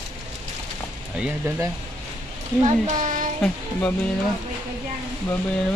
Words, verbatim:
Ayan, dah dah. Bye-bye. Bye-bye naman. Bye-bye naman.